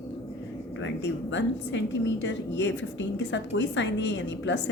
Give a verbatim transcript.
Twenty one centimetre, ये fifteen के साथ कोई साइन नहीं है यानी प्लस है।